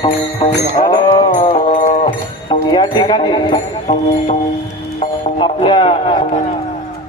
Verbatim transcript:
या ठिकाणी आपल्या